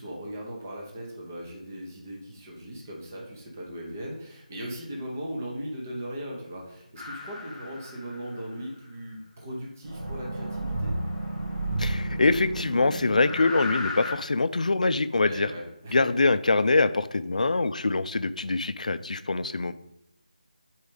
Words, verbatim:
En regardant par la fenêtre, bah, j'ai des idées qui surgissent comme ça, tu sais pas d'où elles viennent. Mais il y a aussi des moments où l'ennui ne donne rien, tu vois. Est-ce que tu crois qu'on peut rendre ces moments d'ennui plus productifs pour la créativité? Et effectivement, c'est vrai que l'ennui n'est pas forcément toujours magique, on va dire. Eh ouais. Garder un carnet à portée de main ou se lancer de petits défis créatifs pendant ces moments